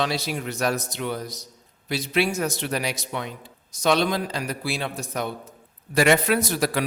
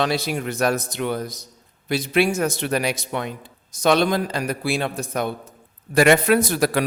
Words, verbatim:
astonishing results through us. Which brings us to the next point, Solomon and the Queen of the South. The reference to the